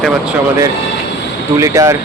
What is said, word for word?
দেখতে পাচ্ছ আমাদের দু লিটার